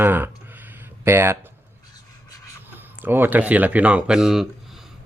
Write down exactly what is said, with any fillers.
ห้าแปดโอ้จังสี่ละพี่น้องเพิ่น